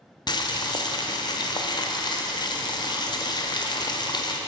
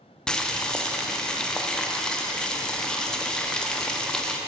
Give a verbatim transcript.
(no speech)